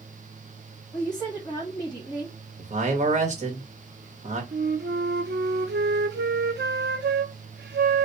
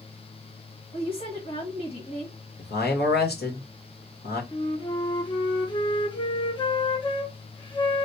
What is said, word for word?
Will you send it round immediately? If I am arrested, I...